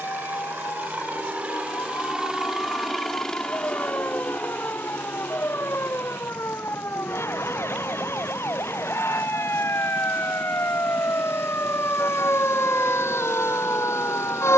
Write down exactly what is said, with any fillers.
(no speech)